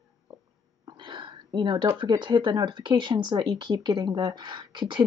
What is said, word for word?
you know, don't forget to hit the notification so that you keep getting the continued